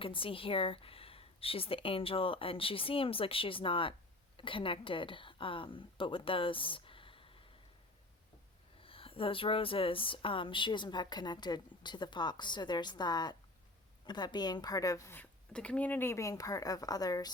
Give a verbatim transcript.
You can see here she's the angel, and she seems like she's not connected, um, but with those those roses, um, she is in fact connected to the fox. So there's that, that being part of the community, being part of others.